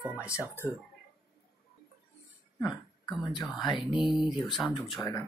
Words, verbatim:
for myself too。啊，根本就係呢條三重彩啦。